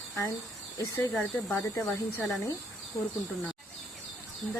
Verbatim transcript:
And SI గారికి బాధ్యత వహించాలని కోరుకుంటున్నాను.